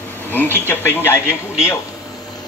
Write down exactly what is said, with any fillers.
มึงคิดจะเป็นใหญ่เพียงผู้เดียว